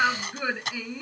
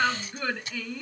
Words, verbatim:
have good aim.